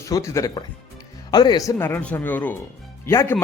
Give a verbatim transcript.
ಸೋತಿದ್ದಾರೆ ಕೂಡ. ಆದರೆ S N Narayanaswamy ಅವರು ಯಾಕೆ